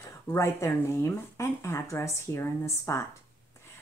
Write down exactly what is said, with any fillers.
Write their name and address here in the spot.